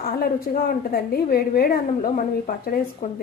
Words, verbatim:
చాలా రుచిగా ఉంటుందండి. వేడి వేడి అన్నంలో మనం ఈ పచ్చడి వేసుకుంటే